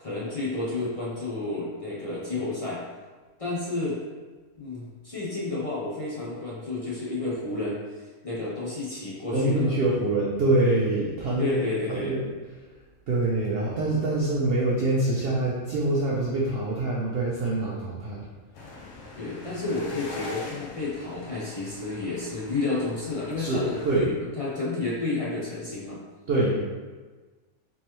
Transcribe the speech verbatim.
可能最多就关注那个季后赛。但是，嗯，最近的话，我非常关注，就是因为湖人那个东契奇过去了嘛。东契奇去了湖人，对他那对对对他那对，对，然后但是但是没有坚持下来，季后赛不是被淘汰了吗？被森林狼淘汰了。对，但是我会觉得他被淘汰其实也是预料中事了，因为他是，的队，对他整体的队还没有成型嘛。对，